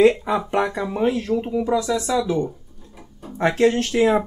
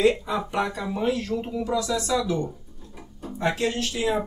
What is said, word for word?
a placa-mãe junto com o processador. Aqui a gente tem a